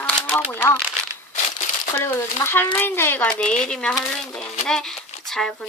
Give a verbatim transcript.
거고요. 그리고 요즘 할로윈데이가 내일이면 할로윈데이인데 잘 보내